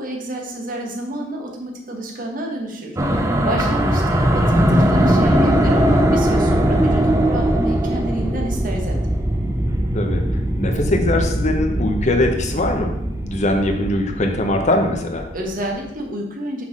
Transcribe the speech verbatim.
Bu egzersizler zamanla otomatik alışkanlığa dönüşür. Başlangıçta matematikten şey yapabilir, bir süre sonra vücudun kullanmayı kendiliğinden ister zaten. Tabii. Nefes egzersizlerinin uykuya da etkisi var mı? Düzenli yapınca uyku kalitem artar mı mesela? Özellikle uyku önceki